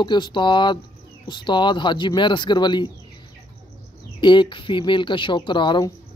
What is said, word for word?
के उस्ताद उस्ताद हाजी महर असगर वाली एक फ़ीमेल का शौक करा रहा हूँ।